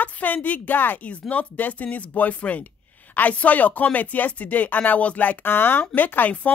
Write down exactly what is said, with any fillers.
That Fendi guy is not Destiny's boyfriend. I saw your comment yesterday and I was like, ah, make I inform